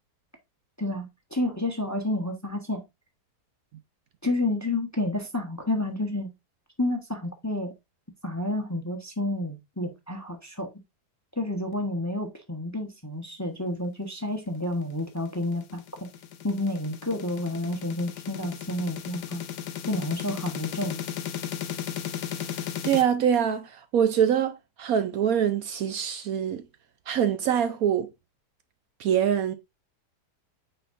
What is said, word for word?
对吧？就有些时候，而且你会发现，就是你这种给的反馈吧，就是听的反馈反而让很多心里也不太好受。就是如果你没有屏蔽形式，就是说去筛选掉每一条给你的反馈，你每一个都完完全全听到心里的话，会难受好一阵子。对呀，对呀，我觉得很多人其实很在乎别人